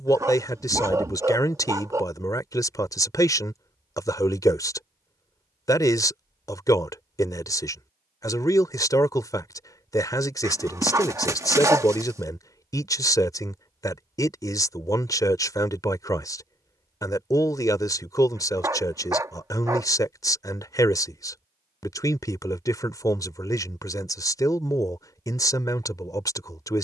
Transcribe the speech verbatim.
what they had decided was guaranteed by the miraculous participation of the Holy Ghost, that is, of God, in their decision. As a real historical fact, there has existed and still exists several bodies of men, each asserting that it is the one church founded by Christ, and that all the others who call themselves churches are only sects and heresies. Between people of different forms of religion presents a still more insurmountable obstacle to